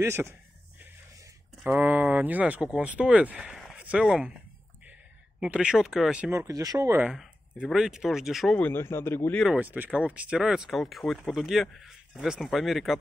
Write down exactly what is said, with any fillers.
весит. Не знаю, сколько он стоит. В целом, ну, трещотка семерка дешевая. Вибрейки тоже дешевые, но их надо регулировать. То есть колодки стираются, колодки ходят по дуге. Соответственно, по мере